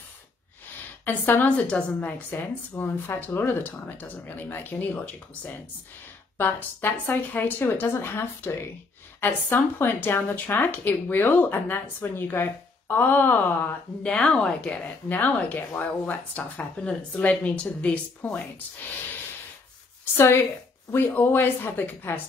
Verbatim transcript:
And sometimes it doesn't make sense. Well, in fact, a lot of the time it doesn't really make any logical sense. But that's okay too. It doesn't have to. At some point down the track, it will. And that's when you go, oh, now I get it. Now I get why all that stuff happened. And it's led me to this point. So we always have the capacity